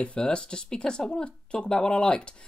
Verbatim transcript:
first, just because I want to talk about what I liked.